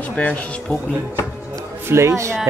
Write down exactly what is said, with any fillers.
asperges, broccoli, vlees. Ja, ja.